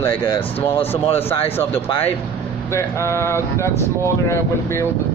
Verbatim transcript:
Like a small, smaller size of the pipe. The, uh, that smaller will build